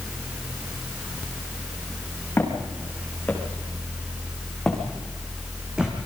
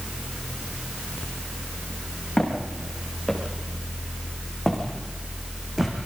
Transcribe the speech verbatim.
(no speech)